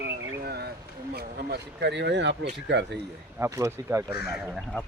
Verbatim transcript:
એમાં શિકારી હોય આપણો શિકાર થઈ જાય આપણો શિકાર કરી નાખીએ